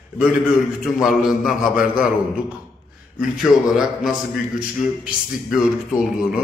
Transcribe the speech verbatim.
Böyle bir örgütün varlığından haberdar olduk. Ülke olarak nasıl bir güçlü, pislik bir örgüt olduğunu